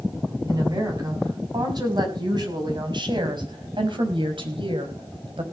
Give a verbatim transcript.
In America, bonds are let usually on shares and from year to year, but